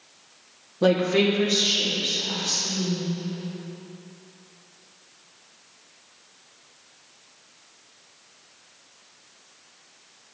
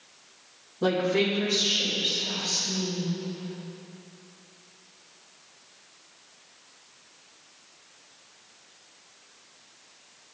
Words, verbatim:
like vaporous shapes I've seen.